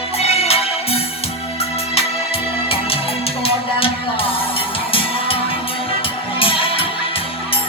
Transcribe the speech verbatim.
(no speech)